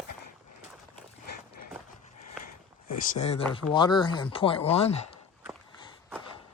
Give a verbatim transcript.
They say there's water in point one.